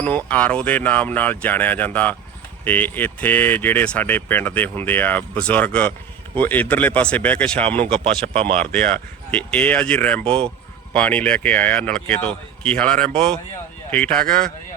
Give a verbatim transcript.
ਨੂੰ ਆਰਓ ਦੇ ਨਾਮ ਨਾਲ ਜਾਣਿਆ ਜਾਂਦਾ ਤੇ ਇੱਥੇ ਜਿਹੜੇ ਸਾਡੇ ਪਿੰਡ ਦੇ ਹੁੰਦੇ ਆ ਬਜ਼ੁਰਗ ਉਹ ਇਧਰਲੇ ਪਾਸੇ ਬਹਿ ਕੇ ਸ਼ਾਮ ਨੂੰ ਗੱਪਾਂ ਛੱਪਾਂ ਮਾਰਦੇ ਆ। ਤੇ ਇਹ ਆ ਜੀ ਰੈਂਬੋ ਪਾਣੀ ਲੈ ਕੇ ਆਇਆ ਨਲਕੇ ਤੋਂ। ਕੀ ਹਾਲ ਆ ਰੈਂਬੋ? ਠੀਕ ਠਾਕ?